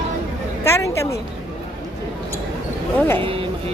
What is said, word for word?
Karin kami. Wala.